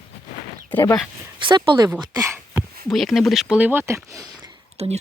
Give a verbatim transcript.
Треба все поливати. Бо як не будеш поливати, то